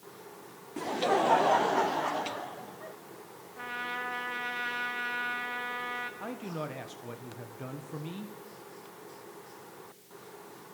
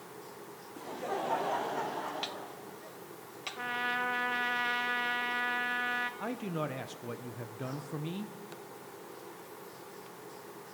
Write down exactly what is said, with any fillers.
I do not ask what you have done for me.